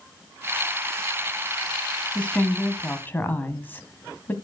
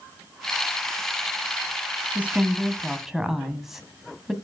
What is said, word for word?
His finger dropped her eyes. But